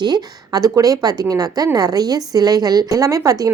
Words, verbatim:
அது கூடயே பார்த்தீங்கன்னாக்கா நிறைய சிலைகள் எல்லாமே பார்த்தீங்கன்னா